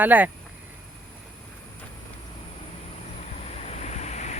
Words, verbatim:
അല്ലേ?